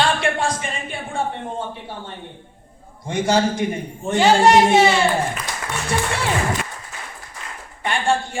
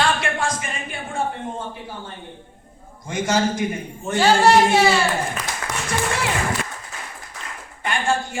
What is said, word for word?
आपके पास गारंटी है बुढ़ापे में वो आपके काम आएंगे? कोई गारंटी नहीं, कोई गारंटी नहीं है। पैदा किया